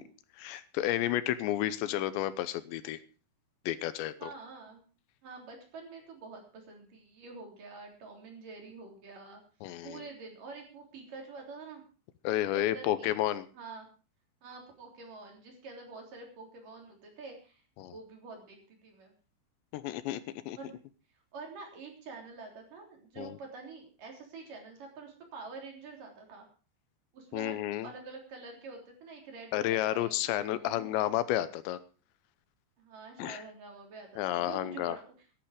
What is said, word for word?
तो animated movies तो चलो तुम्हें पसंद ही थी, देखा जाए तो। हाँ हाँ, बचपन में तो बहुत पसंद थी। ये हो गया, टॉम एंड जेरी हो गया, हम्म। पूरे दिन। और एक वो पीकाचू आता था ना, अरे जिसके होए, अंदर एक, पोकेमोन। हाँ हाँ, पोकेमोन, जिसके अंदर बहुत सारे पोकेमोन होते थे, हम्म। वो भी बहुत देखती थी मैं। और और ना एक चैनल आता था, जो हम्म। पता नहीं ऐसा सही चैनल था, पर उसपे पावर रेंजर्स आता था। उसमें सब हम्म। अलग अलग कलर के होते थे ना, एक रेड अरे कलर यार, के। उस चैनल वो हंगामा पे आता था। हाँ, शायद हंगामा पे आता था, हाँ, वो मुझे हंगा बड़ा